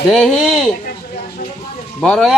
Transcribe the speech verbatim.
দেহি বড়